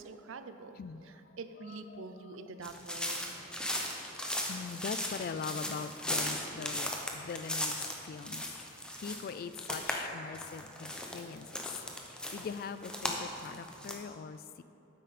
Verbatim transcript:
incredible. It really pulled you into that world. Mm, That's what I love about Denis Villeneuve's films. He creates such immersive experiences. Did you have a favorite character or se-